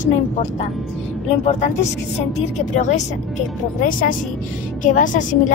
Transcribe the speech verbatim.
no importa. Lo importante es sentir que progresas, que progresas y que vas asimilando